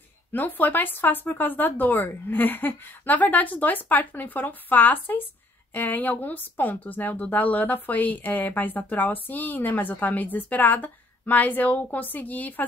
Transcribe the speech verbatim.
não foi mais fácil por causa da dor, né? Na verdade, os dois partos pra mim foram fáceis é, em alguns pontos, né? O do da Lana foi é, mais natural assim, né? Mas eu tava meio desesperada. Mas eu consegui fazer